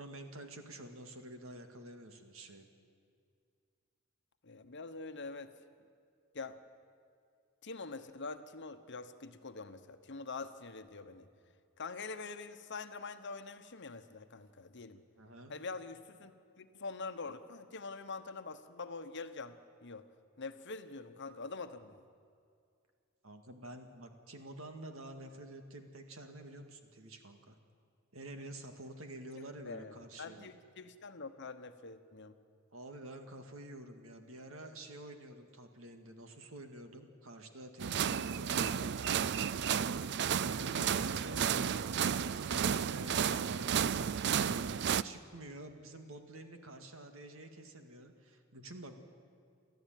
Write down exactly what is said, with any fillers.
mental çöküş, ondan sonra bir daha yakalayamıyorsun şeyi. Biraz öyle, evet. Ya Timo mesela, Timo biraz gıcık oluyor mesela. Timo daha sinir ediyor beni. Kanka ile böyle bir Syndra Mind'da oynamışım ya mesela kanka diyelim. Hani biraz güçsüzsün sonlara doğru. Timo'nun bir mantarına bastım. Baba yarı can yiyor. Nefret ediyorum kanka, adım atamıyorum. Kanka ben bak Timo'dan da daha nefret ettiğim tek çar ne biliyor musun? Twitch kanka. Hele bir de support'a geliyorlar ya böyle karşıya. Ben Twitch'ten de o kadar nefret etmiyorum. Abi ben kafayı yiyorum ya. Bir ara şey oynuyordum top lane'de. Nasus oynuyordum. Karşıda Twitch. Çıkmıyor. Bizim bot lane'de karşı A D C'yi kesemiyor. Bütün bak